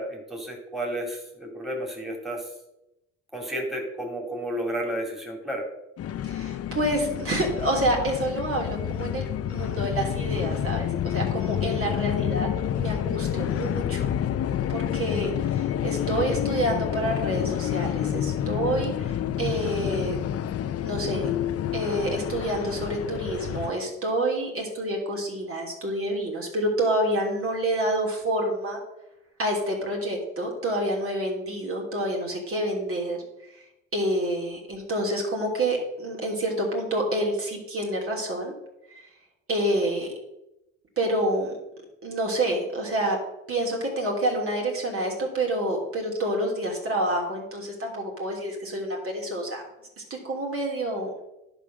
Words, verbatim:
Entonces, ¿cuál es el problema si ya estás consciente cómo, cómo lograr la decisión clara? Pues, o sea, eso lo hablo como en el mundo de las ideas, ¿sabes? O sea, como en la realidad me angustio mucho porque estoy estudiando para redes sociales, estoy, eh, no sé, eh, estudiando sobre turismo, estoy, estudié cocina, estudié vinos, pero todavía no le he dado forma a este proyecto, todavía no he vendido, todavía no sé qué vender. Eh, entonces, como que mm, en cierto punto él sí tiene razón, eh, pero no sé, o sea, pienso que tengo que darle una dirección a esto, pero, pero todos los días trabajo, entonces tampoco puedo decir es que soy una perezosa. Estoy como medio,